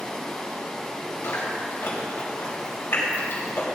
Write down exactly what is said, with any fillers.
(no speech)